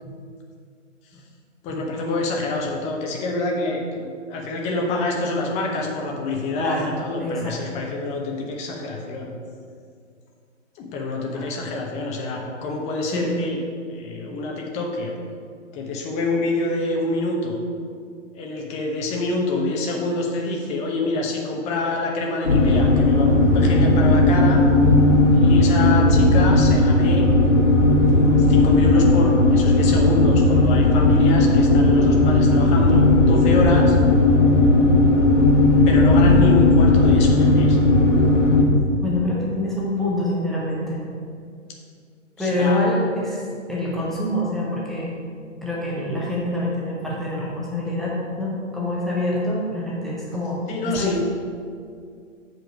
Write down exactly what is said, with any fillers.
Pues me parece un poco exagerado, sobre todo, que sí que es verdad que al final quien lo paga esto son las marcas por la publicidad y todo, pero me sigue Exacto. pareciendo una auténtica exageración. Pero una auténtica exageración, o sea, ¿cómo puede ser que eh, una TikToker que te sube un vídeo de un minuto en el que de ese minuto, diez segundos te dice, oye, mira, si compra la crema de Nivea, que me va un genial para la cara, y esa chica se gane cinco mil euros por esos diez segundos, cuando hay familias que están los dos padres trabajando doce horas, pero no ganan ni un cuarto de eso en el mes? Bueno, pero tienes un punto, sinceramente. O Pero sea, igual es el consumo, o sea, porque creo que la gente también tiene parte de responsabilidad, ¿no? Como es abierto, la gente es como, sí, no, estoy sí,